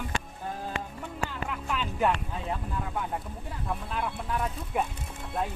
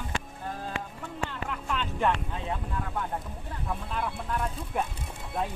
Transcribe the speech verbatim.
uh, menara pandang, uh, ya menara pandang. Kemungkinan ada menara-menara juga. Lah